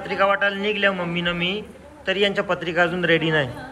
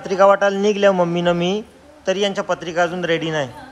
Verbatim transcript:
पत्रिका वाटायला निघल्या मम्मीनं मी, तरी यांच्या पत्रिका अजून रेडी नाही.